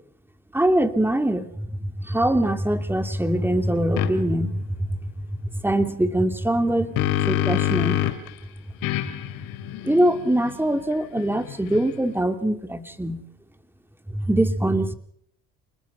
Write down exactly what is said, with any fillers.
I admire how NASA trusts evidence over opinion. Science becomes stronger through questioning. You know, NASA also allows room for doubt and correction. This honest